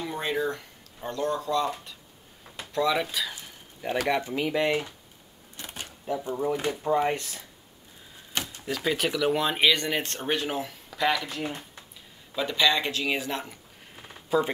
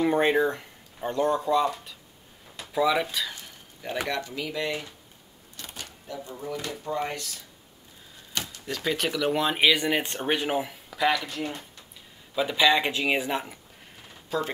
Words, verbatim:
Tomb Raider, our Lara Croft product that I got from eBay. That for a really good price. This particular one is in its original packaging, but the packaging is not